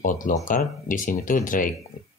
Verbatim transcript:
bootlocker, di sini tuh drag.